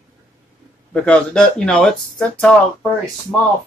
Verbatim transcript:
because it does, you know, it's it's all very small